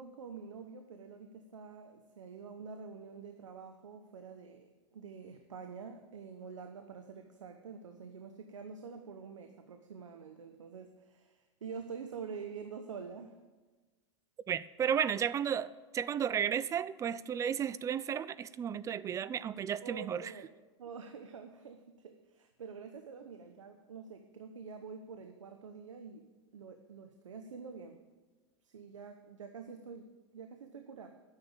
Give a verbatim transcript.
Con mi novio, pero él ahorita está, se ha ido a una reunión de trabajo fuera de, de España, en Holanda para ser exacta, entonces yo me estoy quedando sola por un mes aproximadamente, entonces yo estoy sobreviviendo sola. Bueno, pero bueno, ya cuando, ya cuando regrese, pues tú le dices, estuve enferma, es tu momento de cuidarme, aunque ya esté mejor. Obvio, obviamente. Pero gracias a Dios, mira, ya, no sé, creo que ya voy por el cuarto día y lo, lo estoy haciendo bien. Sí, ya, ya casi estoy, ya casi estoy curada.